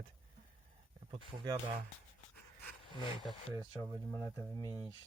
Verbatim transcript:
podpowiada. No i tak to jest, trzeba będzie manetę wymienić.